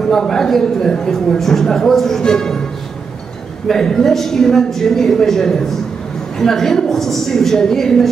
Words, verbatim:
الأربعة ديال الإخوان، جوج الأخوات وجوج ديال الأخوات. ما عندناش إلمام بجميع المجالات، حنا غير مختصين في جميع المجالات.